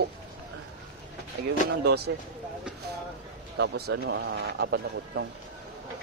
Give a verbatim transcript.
Lagyan mo ng twelve. Tapos ano, uh, apat na putlong.